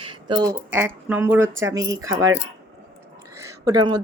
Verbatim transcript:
তো এক নম্বর হচ্ছে আমি খাবার ওটার মধ্যে